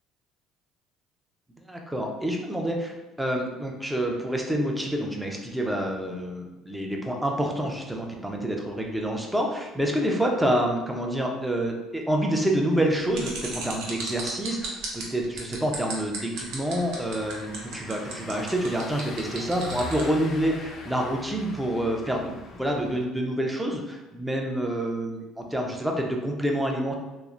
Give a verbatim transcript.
D'accord et je me demandais, heu, donc heu, pour rester motivé, donc tu m'as expliqué, voilà, heu, les les points importants justement qui te permettaient d'être régulier dans le sport. Mais est-ce que des fois tu as, mmh, comment dire, heu, et envie d'essayer de nouvelles choses, peut-être en termes d'exercice, peut-être, je sais pas, en termes d'équipement, hem, que tu vas que tu vas acheter, tu vas dire: «Tiens, je vais tester ça», pour un peu renouveler la routine, pour, heu, faire voilà de de de nouvelles choses? Même, heu, en termes, je sais pas, peut-être de compléments alimentaires